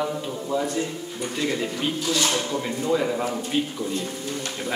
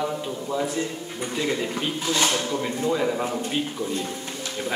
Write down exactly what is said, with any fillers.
Tanto quasi bottega dei piccoli, per come noi eravamo piccoli